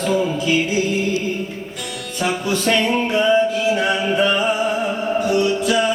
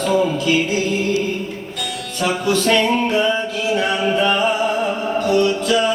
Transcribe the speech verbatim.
손길이 자꾸 생각이 난다.